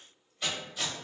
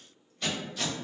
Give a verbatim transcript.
(no speech)